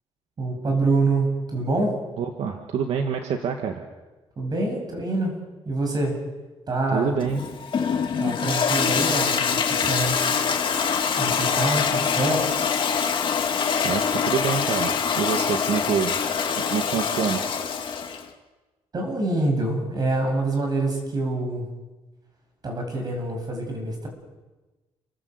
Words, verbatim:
Opa, Bruno, tudo bom? Opa, tudo bem? Como é que você tá, cara? Tudo bem? Tô indo. E você? Tudo Tá, bem. tá tranquilo aí? Tá aproveitando, tá certo? Nossa, tá tudo bem, cara. E você, como é que, como é que estão os planos? Tão indo. É uma das maneiras que eu tava querendo fazer aquele mestrado.